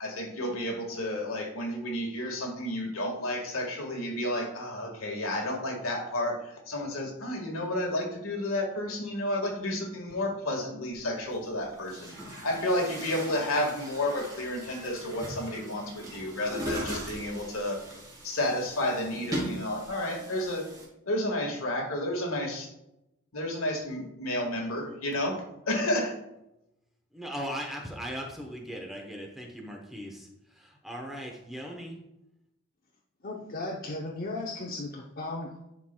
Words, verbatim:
I think you'll be able to, like, when when you hear something you don't like sexually, you'd be like, oh, okay, yeah, I don't like that part. Someone says, oh, you know what I'd like to do to that person? You know, I'd like to do something more pleasantly sexual to that person. I feel like you'd be able to have more of a clear intent as to what somebody wants with you, rather than just being able to satisfy the need of, you know, like, all right, there's a there's a nice rack, or there's a nice there's a nice male member, you know. No, oh, I, abso- I absolutely get it. I get it. Thank you, Marquise. All right, Yoni. Oh, God, Kevin, you're asking some profound